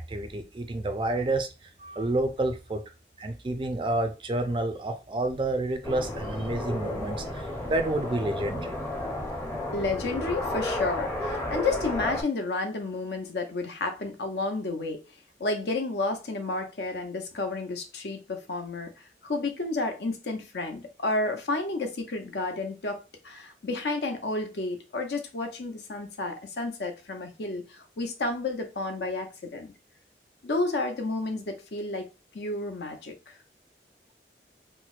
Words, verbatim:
activity, eating the widest local food, and keeping a journal of all the ridiculous and amazing moments, that would be legendary. Legendary for sure. And just imagine the random moments that would happen along the way, like getting lost in a market and discovering a street performer who becomes our instant friend, or finding a secret garden tucked behind an old gate, or just watching the sunset, sunset from a hill we stumbled upon by accident. Those are the moments that feel like pure magic.